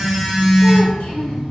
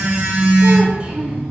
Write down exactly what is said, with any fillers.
Okay.